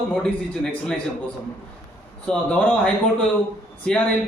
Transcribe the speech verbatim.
Notice ఇచ్చింది explanation కోసం. So గౌరవ హైకోర్టు సిఆర్ఎల్